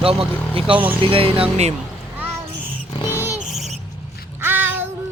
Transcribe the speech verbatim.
Ikaw, mag, ikaw magbigay ng name.